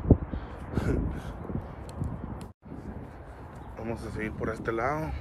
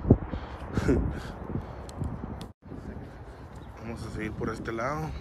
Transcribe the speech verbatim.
Vamos a seguir por este lado.